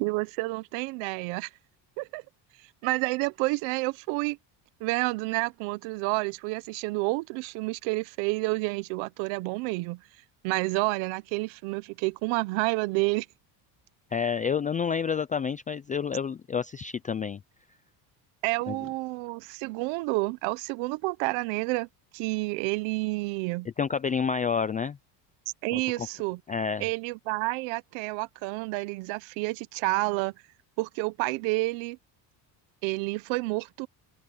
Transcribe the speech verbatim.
E você não tem ideia. Mas aí depois, né, eu fui vendo, né, com outros olhos, fui assistindo outros filmes que ele fez, eu, gente, o ator é bom mesmo. Mas olha, naquele filme eu fiquei com uma raiva dele. É, eu, eu não lembro exatamente, mas eu, eu, eu assisti também. É o segundo, é o segundo Pantera Negra que ele... Ele tem um cabelinho maior, né? É isso. É, Ele vai até Wakanda, ele desafia T'Challa, porque o pai dele, ele foi morto